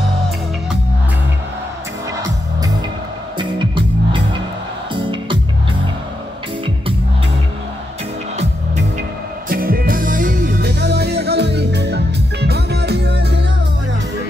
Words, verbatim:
Déjalo ahí, déjalo ahí, déjalo ahí. Vamos arriba de este lado ahora.